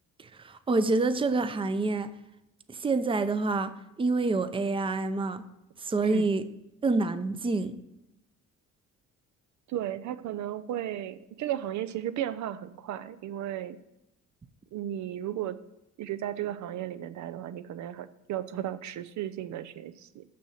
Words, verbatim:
我觉得这个行业现在的话，因为有 A I 嘛，所嗯。以更难进。对，它可能会，这个行业其实变化很快，因为你如果一直在这个行业里面待的话，你可能要要做到持续性的学习。